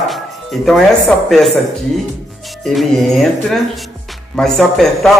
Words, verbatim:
Então essa peça aqui, ele entra, mas se eu apertar,